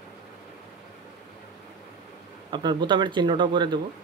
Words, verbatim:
আপনার বোতামের চিহ্নটাও করে দেব।